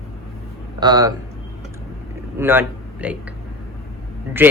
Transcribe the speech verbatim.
uh, not like